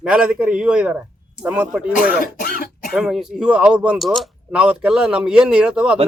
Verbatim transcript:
ಮೇಲಾಧಿಕಾರಿ E O ಇದ್ದಾರೆ, ಸಂಬಂಧಪಟ್ಟ E O ಇದ್ದಾರೆ, ಇ ಒ ಅವ್ರು ಬಂದು ನಾವು ಅದಕ್ಕೆಲ್ಲ ನಮ್ಗೆ ಏನು ಹೇಳ್ತಾವೋ ಅದನ್ನ